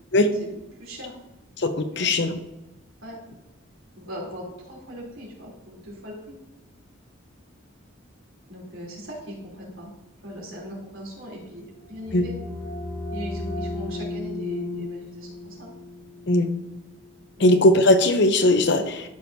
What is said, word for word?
Oui. C'est plus cher. Ça coûte plus cher. Ouais. Bah, voire trois fois le prix, tu vois, ou deux fois le prix. Donc, heu, c'est ça qu'ils comprennent pas. Tu vois, là, c'est l'incompréhension et puis rien n'est fait. Mmh. Et ils font ils font chaque année des des manifestations pour ça. Mmh. Et les coopératives, ils sont ils a